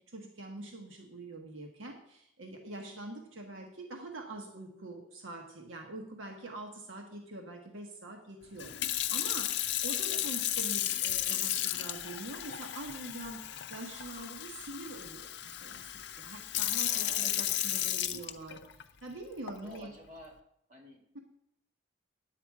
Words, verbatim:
çocukken mışıl mışıl uyuyabilirken e, yaşlandıkça belki daha da az uyku saati, yani uyku belki altı saat yetiyor, belki beş saat yetiyor. Ama o da sonuçta bir e, rahatsızlığa geliyor. Mesela az uyuyan yaşlılarda da sinir oluyor. Mesela. Hatta herkes olacak sinirleri yiyorlar. Ya bilmiyorum. O hani acaba hani